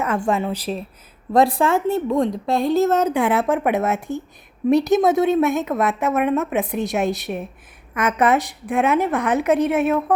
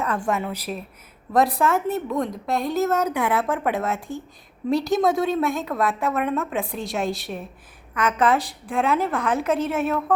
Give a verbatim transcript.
આવવાનો છે. વરસાદની બૂંદ પહેલીવાર ધારા પર પડવાથી મીઠી મધુરી મહેક વાતાવરણમાં પ્રસરી જાય છે. આકાશ ધરાને વહાલ કરી રહ્યો હોય